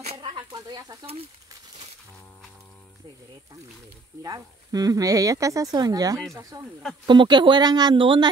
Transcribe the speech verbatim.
te rajas cuando ya sazón. Se gretan, mira. Mm, ella está sazón ya. Sazón, como que fueran anonas.